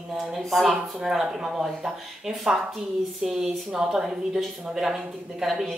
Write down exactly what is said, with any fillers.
nel palazzo, sì. Non era la prima volta, e infatti se si nota nel video ci sono veramente dei carabinieri